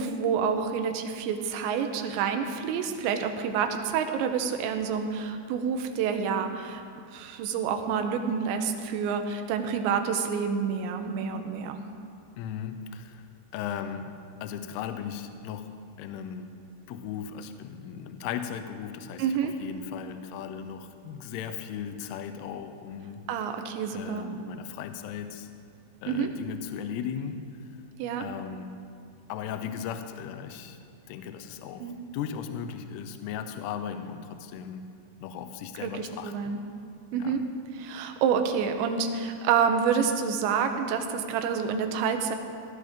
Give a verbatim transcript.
wo auch relativ viel Zeit reinfließt, vielleicht auch private Zeit, oder bist du eher in so 'nem Beruf, der ja so auch mal Lücken lässt für dein privates Leben mehr mehr und mehr? Mhm. Ähm, also jetzt gerade bin ich noch in einem Beruf, also ich bin in 'nem Teilzeitberuf, das heißt, ich habe auf Mhm. jeden Fall gerade noch sehr viel Zeit auch, um, Ah, okay, super. ähm, in meiner Freizeit, äh, Dinge Mhm. zu erledigen. Ja. Ähm, aber ja, wie gesagt, äh, ich denke, dass es auch durchaus möglich ist, mehr zu arbeiten und trotzdem noch auf sich selber Glücklich zu zu sein. achten. Ja. Mhm. Oh, okay. Und, ähm, würdest du sagen, dass das grade so in der Teilzeit